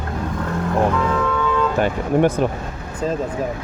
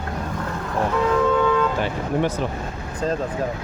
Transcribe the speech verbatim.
O, tak, numero. Saya dah sekarang.